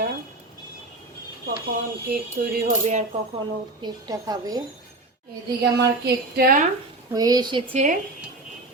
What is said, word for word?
কখন কেক তৈরি হবে আর কখন ও কেকটা খাবে। এদিকে আমার কেকটা হয়ে এসেছে।